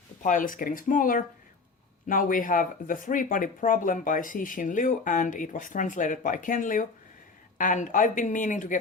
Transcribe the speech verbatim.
the pile is getting smaller. Now we have The Three-Body Problem by Cixin Liu, and it was translated by Ken Liu. And I've been meaning to get